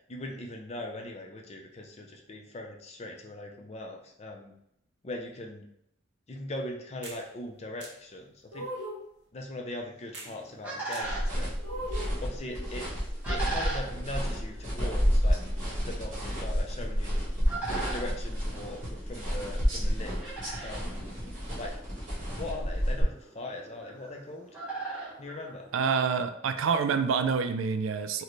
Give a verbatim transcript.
you wouldn't even know anyway, would you? Because you're just being thrown straight into an open world um, where you can you can go in kind of like all directions. I think that's one of the other good parts about the game. Obviously, it, it, it kind of like nudges you towards like the bottom, like showing you the directions more from the from the link. Um, like, what are they? They're not fires, are they? What are they called? Can you remember? Uh, I can't remember. I know what you mean. Yeah, it's